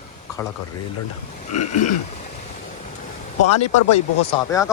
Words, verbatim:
खड़ा कर रही है लंड। पानी पर भाई बहुत साफ है यहाँ का।